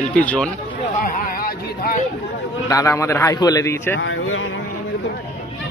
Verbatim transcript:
Selfie zone. দাদা আমাদের high বলে দিয়েছে।